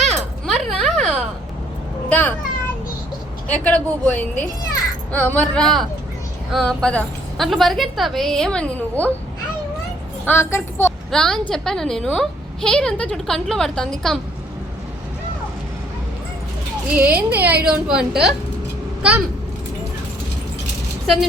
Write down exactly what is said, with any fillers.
మరి రా దా. ఎక్కడ బూబు అయింది మరి రా పద. అట్లా పరిగెత్తావే ఏమని నువ్వు? అక్కడికి పో రా అని చెప్పాను నేను. హెయిర్ అంతా చుట్టూ కంట్లో పడుతుంది. కమ్. ఏంది ఐ డోంట్ వాంట్. కమ్. సరే